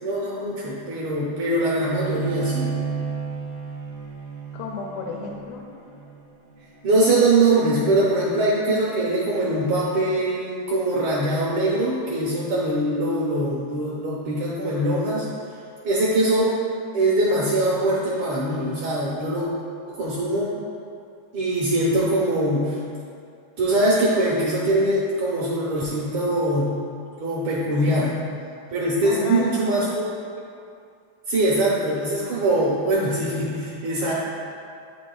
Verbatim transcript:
No, no mucho, pero, pero la gran mayoría sí. como por ejemplo. No sé los nombres, pero por ejemplo hay queso que viene como en un papel como rayado negro, que eso también lo, lo, lo, lo pican como en hojas. Ese queso es demasiado fuerte para mí, o sea, yo lo consumo y siento como, tú sabes que pues, el queso tiene como su olorcito como peculiar, pero este es mucho más, Agradable. sí, exacto, ese es como, bueno, sí, esa.